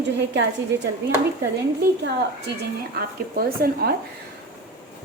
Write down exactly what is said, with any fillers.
जो है क्या चीज़ें चल रही हैं, अभी करेंटली क्या चीज़ें हैं आपके पर्सन और